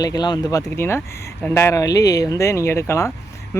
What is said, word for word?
விலைக்கெல்லாம் வந்து பார்த்துக்கிட்டிங்கன்னா ரெண்டாயிரம் வெள்ளி வந்து நீங்கள் எடுக்கலாம்.